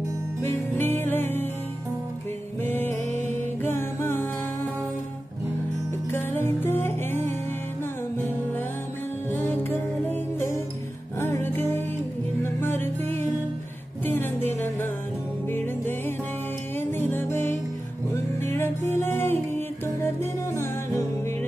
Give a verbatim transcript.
விண்ணிலே வெண்மேகமா கலைந்து நாம் மெல்ல மெல்ல கலைந்து அழகை என்னும் அருவியில் தினம் தினம் நானும் விழுந்தேனே நிலவை உன் நிழலிலே தொடர்ந்தின நானும்